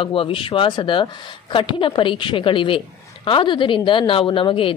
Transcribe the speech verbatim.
ಆಗುವ ವಿಶ್ವಾಸದ ಕಠಿಣ ಪರೀಕ್ಷೆಗಳಿವೆ. ಆದುದರಿಂದ ನಾವು ನಮಗೆ